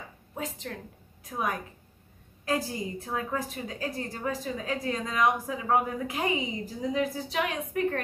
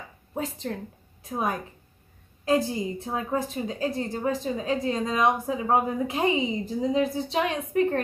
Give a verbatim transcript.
Western to like edgy to like Western to edgy to Western to edgy, and then all of a sudden it brought in the cage, and then there's this giant speaker.